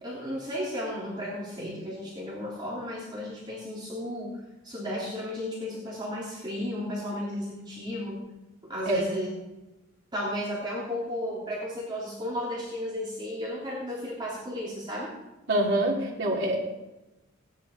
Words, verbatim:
Eu não sei se é um, um preconceito que a gente tem de alguma forma, mas quando a gente pensa em sul, sudeste, geralmente a gente pensa um pessoal mais frio, um pessoal menos receptivo, às É, vezes talvez até um pouco preconceituosos com nordestinos em si. E eu não quero que meu filho passe por isso, sabe? aham. Não, é.